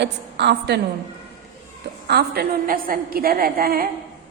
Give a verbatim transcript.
It's afternoon. तो afternoon में सन किधर रहता है?